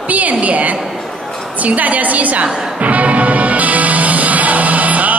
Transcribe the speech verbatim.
变脸，请大家欣赏。